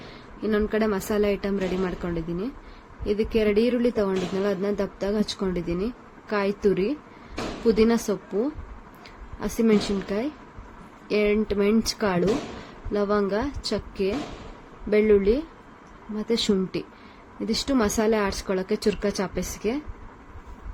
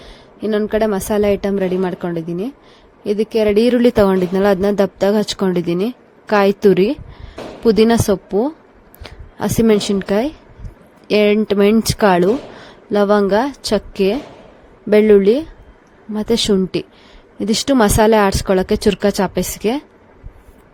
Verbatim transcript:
ಇನ್ನೊಂದು ಕಡೆ ಮಸಾಲೆ ಐಟಮ್ ರೆಡಿ ಮಾಡ್ಕೊಂಡಿದ್ದೀನಿ. ಇದಕ್ಕೆ ಎರಡು ಈರುಳ್ಳಿ ತೊಗೊಂಡಿದ್ನಲ್ಲ ಅದನ್ನ ದಪ್ಪದಾಗಿ ಹಚ್ಕೊಂಡಿದ್ದೀನಿ. ಕಾಯಿ ತುರಿ, ಪುದೀನ ಸೊಪ್ಪು, ಹಸಿಮೆಣಸಿನ್ಕಾಯಿ, ಎಂಟು ಮೆಣಸು ಕಾಳು, ಲವಂಗ, ಚಕ್ಕೆ, ಬೆಳ್ಳುಳ್ಳಿ ಮತ್ತು ಶುಂಠಿ ಇದಿಷ್ಟು ಮಸಾಲೆ ಆಡಿಸ್ಕೊಳ್ಳೋಕ್ಕೆ ಚುರ್ಕ ಚಾಪೇಸ್ಗೆ.